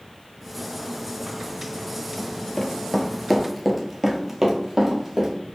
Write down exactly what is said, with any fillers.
(no speech)